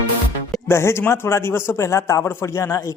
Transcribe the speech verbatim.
દહેજમાં થોડા દિવસો પહેલા તાવડ ફળિયાના એક